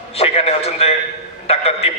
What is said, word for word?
সেখানে হচ্ছেন যে ডাক্তার